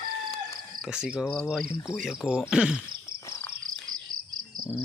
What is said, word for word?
Kasi kawawa yung kuya ko.